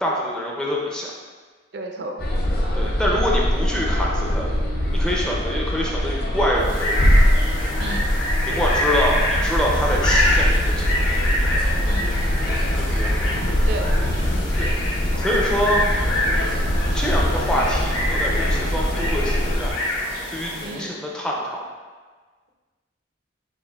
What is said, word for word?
大幅度的人会这么想。对头。对，但如果你不去砍死他，你可以选择，也可以选择以怪物为人，尽管知道你知道他在欺骗你的钱，对不对？对。所以说，这样的话题能在中西方通过情感对于迷信的探讨。